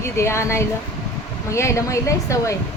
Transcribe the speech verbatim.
दे आणायला, मग यायला महिला सवय